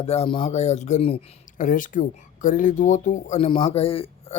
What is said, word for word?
આ મહાકાય અજગરનું રેસ્ક્યુ કરી લીધું હતું અને મહાકાય